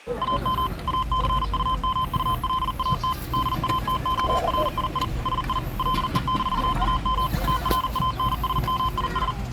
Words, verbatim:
(no speech)